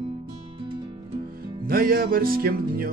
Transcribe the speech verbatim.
ноябрьским днем